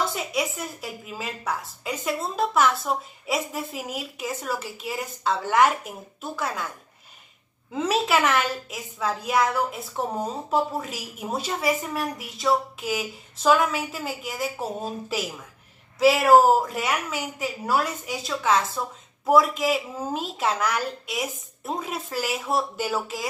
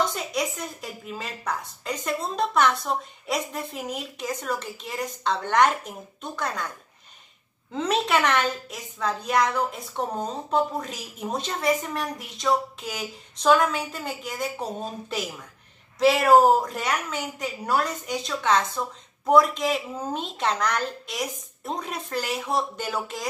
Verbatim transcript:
Entonces, ese es el primer paso. El segundo paso es definir qué es lo que quieres hablar en tu canal. Mi canal es variado, es como un popurrí y muchas veces me han dicho que solamente me quede con un tema. Pero realmente no les he hecho caso porque mi canal es un reflejo de lo que